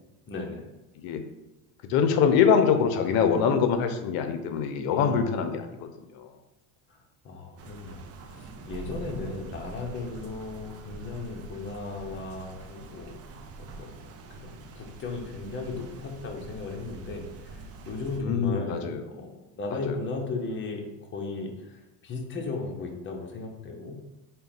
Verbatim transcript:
네네. 이게 그전처럼 일방적으로 자기네가 원하는 것만 할 수 있는 게 아니기 때문에 이게 여간 불편한 게 아니거든요. 아 그렇네요. 예전에는 나라별로 굉장히 문화와 그리고 어떤 그런 국경이 굉장히 높았다고 생각을 했는데 요즘은 음 정말 맞아요. 어 나라의 맞아요. 문화들이 거의 비슷해져 가고 있다고 생각되고